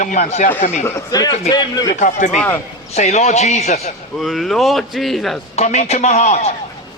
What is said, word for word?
Young man, say after me. Look at me. Look after me. Say, Lord Jesus. Lord Jesus. Come into my heart.